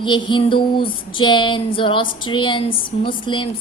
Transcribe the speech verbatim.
ये Hindus, Jain, ज़ोरोस्ट्रियंस, Muslims